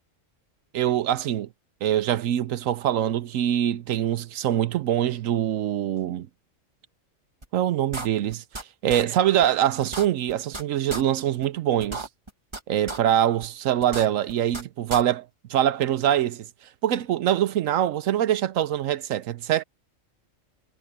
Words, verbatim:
Eu, assim, é, eu já vi o pessoal falando que tem uns que são muito bons do. Qual é o nome deles? É, sabe da a Samsung? A Samsung eles lançam uns muito bons é, para o celular dela. E aí, tipo, vale a, vale a pena usar esses. Porque, tipo, no, no final, você não vai deixar de estar usando headset. Headset